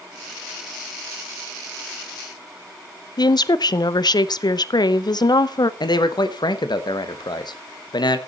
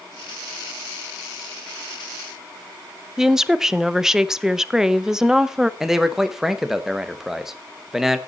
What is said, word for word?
The inscription over Shakespeare's grave is an offer, and they were quite frank about their enterprise. But